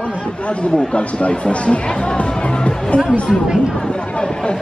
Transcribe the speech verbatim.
How did the walk go today, firstly? It was nice.